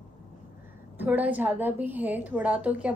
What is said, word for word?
थोड़ा ज़्यादा भी है, थोड़ा तो क्या